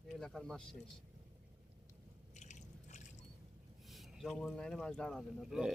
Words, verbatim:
এই এলাকার মাছ শেষ। জঙ্গল নাইলে মাছ দাঁড়াবে না।